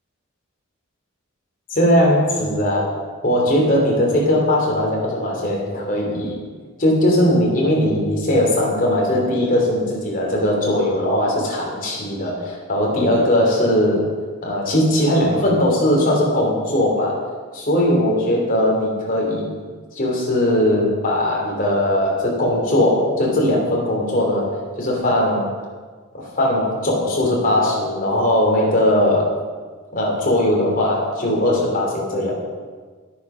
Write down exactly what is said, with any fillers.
这样子啊，我觉得你的这个八十八千、二十八千可以，就就是你，因为你你现在有三个嘛，就是第一个是你自己的这个桌游，然后还是长期的，然后第二个是呃，其其他两份都是算是工作吧，所以我觉得你可以就是把你的这工作，就这两份工作呢，就是放放总数是八十，然后那个呃桌游的话就二十八这样。